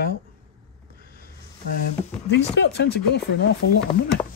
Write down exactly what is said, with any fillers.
out. Um, these don't tend to go for an awful lot of money.